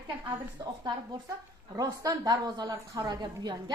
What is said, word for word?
aytgan adresda oqtarib bo'lsa, rostdan darvozalar qaraga buyangan.